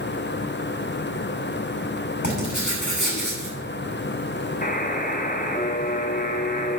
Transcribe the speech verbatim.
(no speech)